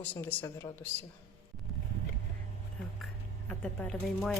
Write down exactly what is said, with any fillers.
вісімдесят градусів. Так, а тепер виймаємо